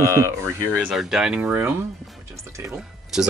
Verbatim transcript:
Uh, over here is our dining room, which is the table. Which is